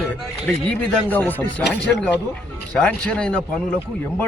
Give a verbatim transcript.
అంటే ఈ విధంగా ఒక శాంక్షన్ కాదు, శాంక్షన్ అయిన పనులకు ఎంబడి